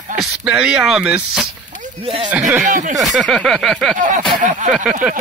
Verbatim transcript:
Expelliarmus! Expelliarmus!